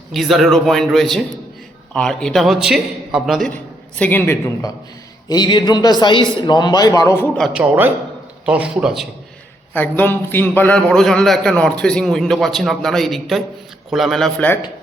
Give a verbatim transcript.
গিজারেরও point রয়েছে। আর এটা হচ্ছে আপনাদের সেকেন্ড বেডরুমটা। এই বেডরুমটার সাইজ লম্বায় বারো ফুট আর চওড়ায় দশ ফুট আছে। একদম তিন পাল্লার বড় জানলা, একটা নর্থ ফেসিং উইন্ডো পাচ্ছেন আপনারা এই দিকটায়। খোলামেলা ফ্ল্যাট।